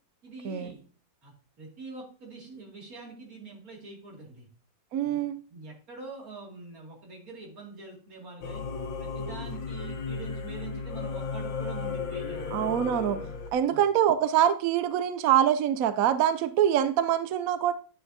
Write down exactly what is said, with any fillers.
ఇది ఓకే. ఆహ్, ప్రతి ఒక్క దిష్ విషయానికి దీన్ని ఎంప్లాయ్ చేయకూడదండి. హ్మ్. హ్మ్. ఎక్కడో ఆహ్, హ్మ్. ఒక దగ్గర ఇబ్బంది జరుగుతుందేమో అని గాని, ప్రతిదానికి కీడెంచి మేలెంచితే మనం ఒక్క అడుగు కూడా ముందుకు వేయలేమండి. అవునవును. ఎందుకంటే ఒకసారి కీడు గురించి ఆలోచించాక దాని చుట్టూ ఎంత మంచున్నా కూడా